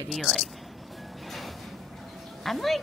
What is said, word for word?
Like, I'm like